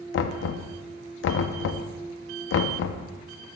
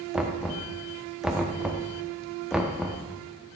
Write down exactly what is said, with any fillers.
(no speech)